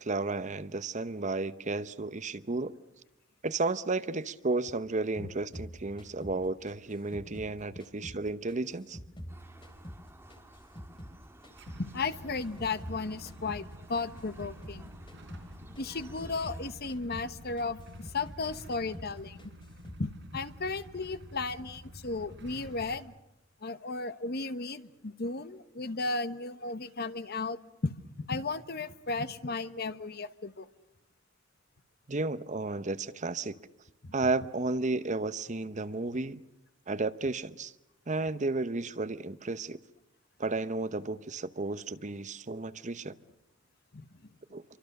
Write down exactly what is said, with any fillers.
Clara and the Sun by Kazuo Ishiguro. It sounds like it explores some really interesting themes about uh, humanity and artificial intelligence. I've heard that one is quite thought provoking. Ishiguro is a master of subtle storytelling. I'm currently planning to reread or, or reread Dune with the new movie coming out. I want to refresh my memory of the book. Dune, oh, that's a classic. I have only ever seen the movie adaptations, and they were visually impressive. But I know the book is supposed to be so much richer.